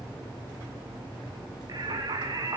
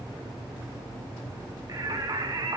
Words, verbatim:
(no speech)